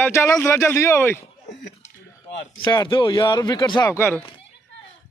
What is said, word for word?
चल चल जल्दी हो भाई सैर तो हो यार विकेट साफ कर